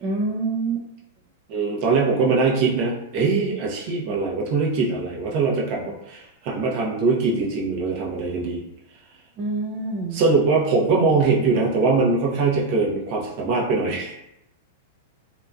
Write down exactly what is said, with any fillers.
อืมอืมตอนแรกผมก็มานั่งคิดนะเอ๊ะอาชีพอะไรว่าธุรกิจอะไรว่าถ้าเราจะกลับมาหันมาทำธุรกิจจริงๆเราจะทำอะไรกันดีอืสมรุปว่าผมก็มองเห็นอยู่นะแต่ว่ามันค่อนข้างจะเกินความสามารถไปหน่อย